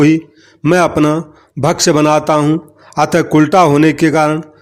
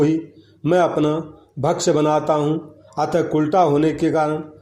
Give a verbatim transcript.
ही मैं अपना भक्ष्य बनाता हूँ, अतः उल्टा होने के कारण